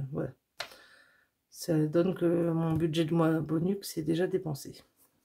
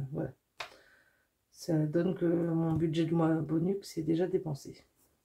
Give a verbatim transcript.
Voilà. Ça donne que mon budget de mois Bonux est déjà dépensé.